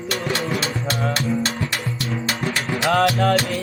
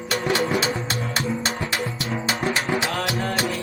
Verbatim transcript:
(no speech)